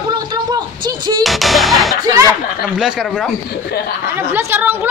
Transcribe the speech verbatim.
Puluh, terang puluh, cici. enam belas karo berapa? enam belas karo